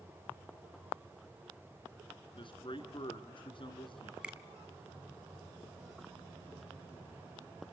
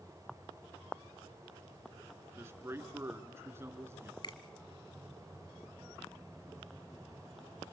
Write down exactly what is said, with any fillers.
Just great for examples.